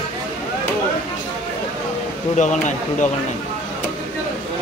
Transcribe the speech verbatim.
Two double nine, two double nine.